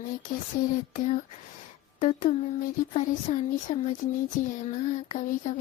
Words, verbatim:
मैं कैसे रहते हो, तो तुम्हें मेरी परेशानी समझनी चाहिए ना। कभी कभी